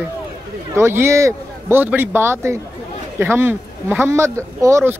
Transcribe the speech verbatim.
तो ये बहुत बड़ी बात है कि हम मोहम्मद और उस